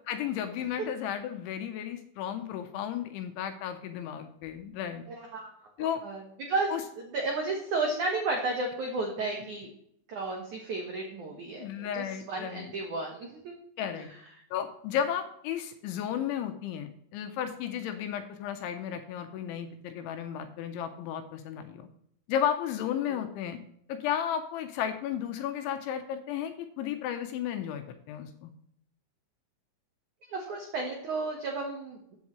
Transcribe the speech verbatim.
I think जब we met has had a very, very strong profound impact आपके दिमाग पे, राइट। तो बिकॉज़ उस त मुझे सोचना नहीं पड़ता जब कोई बोलता है कि कौन-सी फेवरेट मूवी है। Just right, one and right. They one. Correct. तो जब आप इस ज़ोन में होती हैं अ, फ़र्ज़ कीजिए जब वी मेट को थोड़ा साइड में रखें और कोई नई पिक्चर के बारे में बात करें जो आपको बहुत पसंद आई हो। जब आप उस ज़ोन में होते हैं, तो क्या आपको एक्साइटमेंट दूसरों के साथ शेयर करते हैं कि खुद ही प्राइवेसी में एन्जॉय करते हैं उसको? ऑफ कोर्स पहले तो जब हम